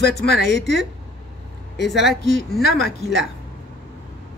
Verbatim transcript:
vêtements na été et ça là qui na makila